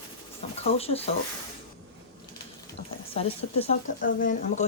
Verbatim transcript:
some kosher soap. Okay, so I just took this out the oven. I'm gonna go